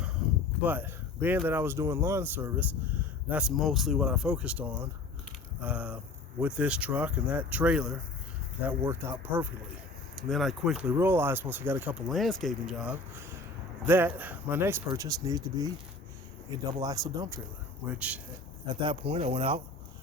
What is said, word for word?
But being that I was doing lawn service, that's mostly what I focused on uh, with this truck and that trailer. That worked out perfectly. And then I quickly realized, once I got a couple landscaping jobs, that my next purchase needed to be a double axle dump trailer, which at that point I went out